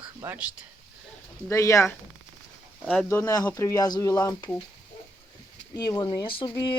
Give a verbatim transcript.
Бачите, де я до нього прив'язую лампу. І вони собі